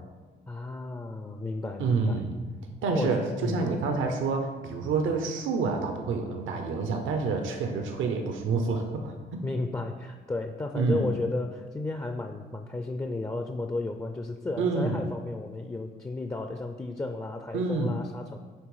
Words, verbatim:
啊，明白明白。嗯，但或者是就像你嗯。刚才说，比如说这个树啊，倒不会有那么大影响，但是确实吹得也不舒服。明白，对，但反正我觉嗯。得今天还蛮蛮开心跟你聊了这么多有关就是自然灾害方嗯。面，我们有经历到的，像地震啦、台风啦、沙嗯。尘